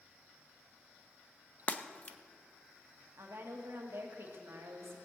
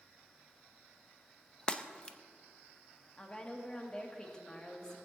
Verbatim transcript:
I'll ride over on Bear Creek tomorrow and see